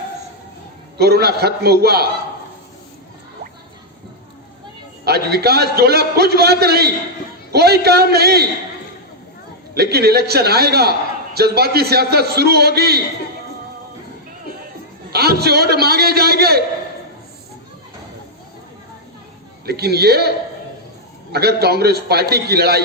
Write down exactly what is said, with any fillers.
Corona खत्म हुआ, आज विकास डोला, कुछ बात नहीं, कोई काम नहीं, लेकिन इलेक्शन आएगा, जज्बाती सियासत शुरू होगी, आपसे वोट मांगे जाएंगे। लेकिन ये अगर कांग्रेस पार्टी की लड़ाई